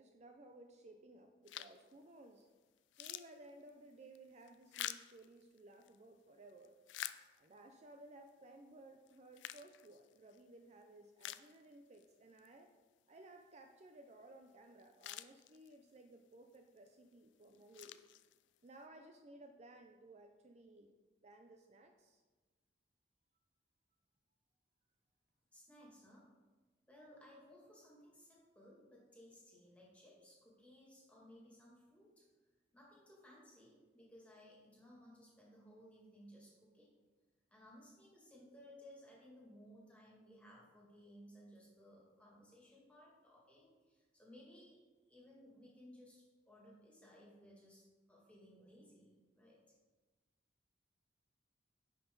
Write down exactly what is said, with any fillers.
Just love how it's shaping up, because who knows? Maybe by the end of the day we'll have these new stories to laugh about forever. And Asha will have climbed her, her first wall, Ravi will have his adrenaline fix, and I, I'll have captured it all on camera. Honestly, it's like the perfect recipe for memories. Now I just need a plan to actually plan the snacks. Snacks, huh? Well, I vote for something simple but tasty, like chips, cookies, or maybe some fruit. Nothing too fancy because I do not want to spend the whole evening just cooking. And honestly, the simpler it is, I think the more time we have for games and just the conversation part, talking. So maybe even we can just order pizza if we're just uh, feeling lazy, right?